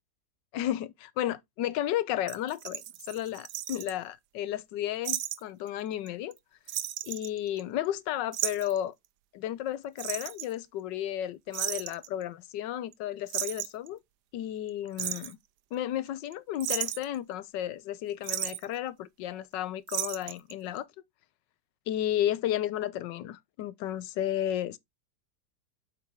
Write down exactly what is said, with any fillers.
Bueno, me cambié de carrera, no la acabé, solo la la, eh, la estudié, ¿cuánto? Un año y medio, y me gustaba, pero dentro de esa carrera yo descubrí el tema de la programación y todo el desarrollo de software, y, mm, me me fascinó, me interesé, entonces decidí cambiarme de carrera porque ya no estaba muy cómoda en en la otra, y esta ya mismo la termino. Entonces